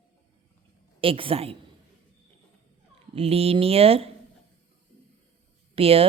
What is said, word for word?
enzyme. Linear pair